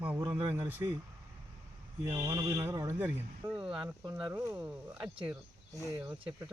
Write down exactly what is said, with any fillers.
మా ఊరందరం కలిసి ఈ వనభోజనాలకు రావడం జరిగింది. అనుకున్నారు వచ్చారు, ఇది చెప్పేట